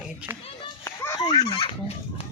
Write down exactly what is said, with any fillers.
Ay, naku.